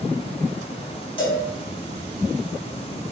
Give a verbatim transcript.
(no speech)